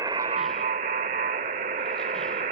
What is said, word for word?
(no speech)